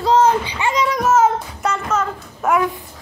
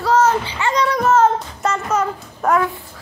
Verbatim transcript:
গোল, এগারো গোল, তারপর